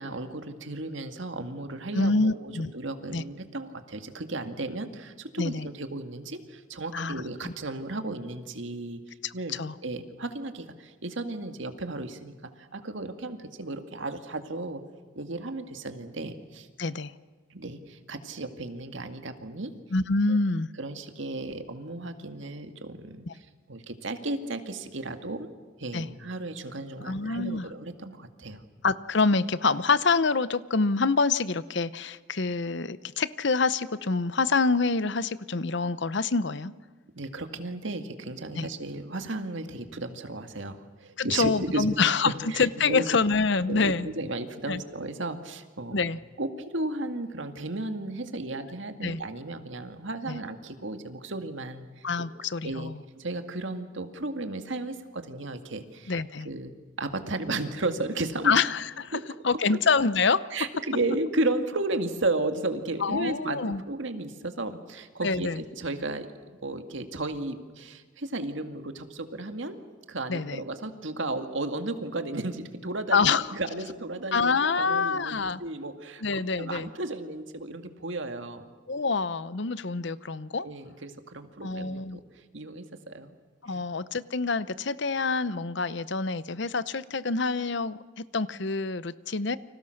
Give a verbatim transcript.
아 얼굴을 들으면서 업무를 음. 하려고 좀 네. 노력을 했던 것 같아요. 이제 그게 안 되면 소통이 네네. 지금 되고 있는지 정확하게 아. 우리가 같은 업무를 하고 그쵸, 있는지를 그쵸. 예 확인하기가 예전에는 이제 옆에 바로 있으니까 "아 그거 이렇게 하면 되지." 뭐 이렇게 아주 자주 얘기를 하면 됐었는데 네네. 네 같이 옆에 있는 게 아니다 보니 좀 음. 그런 식의 업무 확인을 좀 네. 뭐 이렇게 짧게 짧게씩이라도 예 네. 하루에 중간중간 하려고 아. 노력을 했던 것 같아요. 아 그러면 이렇게 화 화상으로 쪼끔 한 번씩 이렇게 그 이렇게 체크하시고 좀 화상 회의를 하시고 좀 이런 걸 하신 거예요? 네 그렇긴 한데 이게 굉장히 네. 사실 화상을 되게 부담스러워하세요. 요즘 그쵸. 요즘 부담스럽죠. 재택에서는. 네. 굉장히 많이 네. 부담스러워해서 어 네. 꼭 필요한 그런 대면해서 이야기해야 되는 네. 게 아니면 그냥 네. 화상을 안 켜고 이제 목소리만 아 예 목소리로. 저희가 그런 또 프로그램을 사용했었거든요. 이렇게 네네. 그 아바타를 만들어서 이렇게 아. 사무실 어 괜찮은데요? 그게 그런 프로그램이 있어요. 어디서 이렇게 해외에서 만든 어. 프로그램이 있어서 거기에 네네. 이제 저희가 뭐 이렇게 저희 회사 이름으로 접속을 하면 그 안에 네네. 들어가서 누가 어 어 어느 공간에 있는지 이렇게 아. 돌아다니는 그 안에서 돌아다니는 장면이 아. 있는지 뭐 컴퓨터가 네네네. 안 켜져 있는지 뭐 이런 게 보여요. 우와 너무 좋은데요 그런 거? 예. 그래서 그런 프로그램을 어. 또 이용했었어요. 어 어쨌든 간에 그 최대한 뭔가 예전에 이제 회사 출퇴근하려 했던 그 루틴을